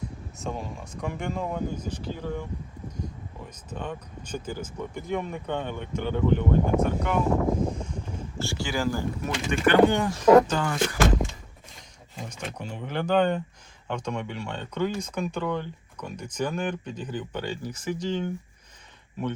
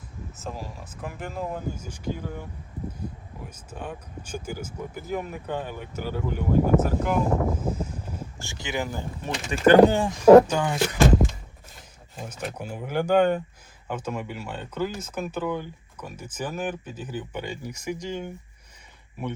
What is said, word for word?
Салон у нас комбінований зі шкірою. Ось так. чотири склопідйомника, електрорегулювання дзеркал, шкіряне мультикермо. Так. Ось так воно виглядає. Автомобіль має круїз-контроль, кондиціонер, підігрів передніх сидінь.